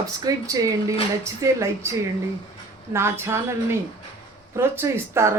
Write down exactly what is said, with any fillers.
subscribe చేయండి, నచ్చితే like చేయండి, నా ఛానల్ని ప్రోత్సహిస్తారని